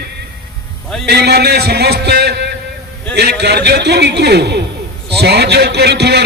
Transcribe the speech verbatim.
भाई माने समस्ते ए कार्यक्रम को सहयोग करुवा